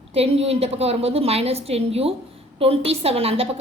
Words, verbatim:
ten you இந்த பக்கம் வரும்போது minus ten you, twenty seven அந்த பக்கம்